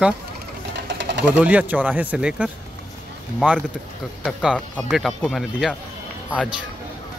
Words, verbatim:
का गोदोलिया चौराहे से लेकर मार्ग तक, तक का अपडेट आपको मैंने दिया। आज